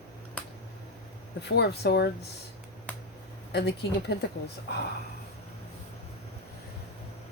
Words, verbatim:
the Four of Swords, and the King of Pentacles. Oh.